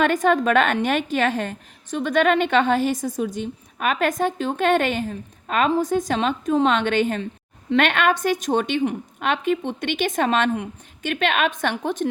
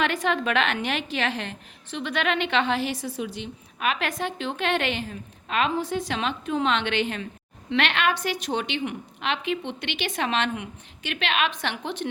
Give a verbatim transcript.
हमारे साथ बड़ा अन्याय किया है। सुभद्रा ने कहा, हे ससुर जी, आप ऐसा क्यों कह रहे हैं? आप मुझसे क्षमा क्यों मांग रहे हैं? मैं आपसे छोटी हूँ, आपकी पुत्री के समान हूँ। कृपया आप संकोच